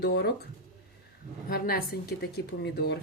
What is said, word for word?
помідорок. Гарнесенькі такі помідорки.